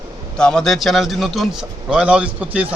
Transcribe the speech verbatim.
তো আমাদের চ্যানেলটি নতুন, রয়্যাল হাউস স্পোর্টস